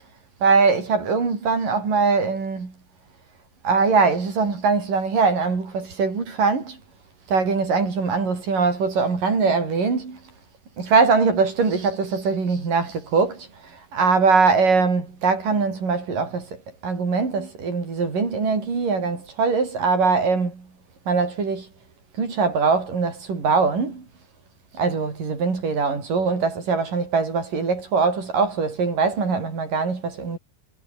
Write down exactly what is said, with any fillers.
Weil ich habe irgendwann auch mal in, ah ja, es ist auch noch gar nicht so lange her, in einem Buch, was ich sehr gut fand. Da ging es eigentlich um ein anderes Thema, aber es wurde so am Rande erwähnt. Ich weiß auch nicht, ob das stimmt, ich habe das tatsächlich nicht nachgeguckt. Aber ähm, da kam dann zum Beispiel auch das Argument, dass eben diese Windenergie ja ganz toll ist, aber ähm, man natürlich Güter braucht, um das zu bauen. Also diese Windräder und so. Und das ist ja wahrscheinlich bei sowas wie Elektroautos auch so. Deswegen weiß man halt manchmal gar nicht, was irgendwie